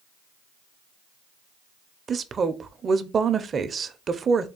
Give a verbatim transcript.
This pope was Boniface the fourth.